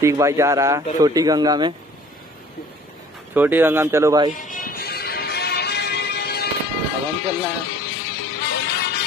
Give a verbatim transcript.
ठीक भाई जा रहा है छोटी गंगा में, छोटी गंगा में चलो भाई, अब हम चलना है।